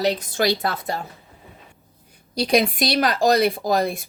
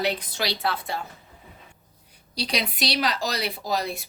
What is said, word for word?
like straight after. You can see my olive oil is